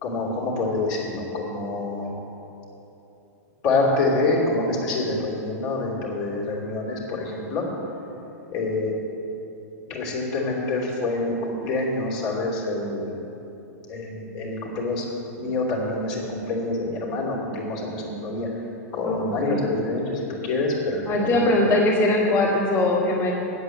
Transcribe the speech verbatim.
como, ¿cómo puedo decirlo? Como parte de, como una especie de relleno dentro de reuniones, por ejemplo. Eh, recientemente fue un cumpleaños, ¿sabes? El, el, el cumpleaños mío también es el cumpleaños de mi hermano, cumplimos en nuestro mismo día, con varios de los derechos si tú quieres, pero... Ah, te iba a preguntar que si eran cuates o gemelos.